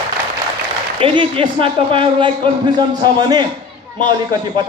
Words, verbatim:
यदि यसमा तपाईहरुलाई कन्फ्युजन छ भने म अलिकति